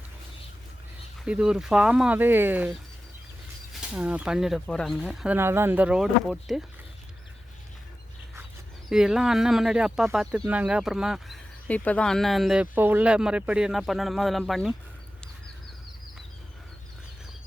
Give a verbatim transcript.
இது ஒரு ஃபார்மாகவே பண்ணிட போகிறாங்க. அதனால தான் இந்த ரோடு போட்டு இதெல்லாம் அண்ணன் முன்னாடி அப்பா பார்த்துட்டு இருந்தாங்க. அப்புறமா இப்போ தான் அண்ணன் இந்த இப்போ உள்ள முறைப்படி என்ன பண்ணணுமோ அதெல்லாம் பண்ணி